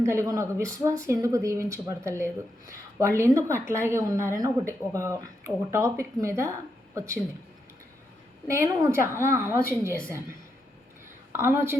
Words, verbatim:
కలిగి ఉన్న ఒక విశ్వాసి ఎందుకు దీవించబడతలేదు, వాళ్ళు ఎందుకు అట్లాగే ఉన్నారని ఒకటి ఒక ఒక టాపిక్ మీద వచ్చింది. నేను చాలా ఆలోచన చేశాను. ఆలోచన